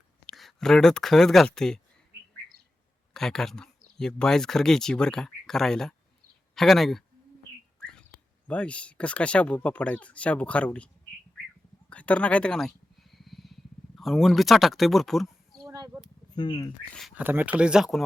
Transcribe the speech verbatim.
रडत खत घालते. काय करणार, एक बाईज खर घ्यायची बरं का करायला, हा का नाही ग बाय. कसं काय शाबू पापडायचं, शाबू खारवडी खतरनाक आहे का नाही. आणि ऊन बी चाटाकतंय भरपूर. हम्म आता मी ठेवलंय झाकून.